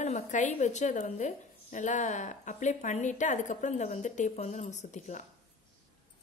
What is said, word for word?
நம்ம கை வச்சு அதை வந்து நல்லா அப்ளை பண்ணிட்டு அதுக்கப்புறம் இந்த வந்து டேப்பை வந்து நம்ம சுற்றிக்கலாம்.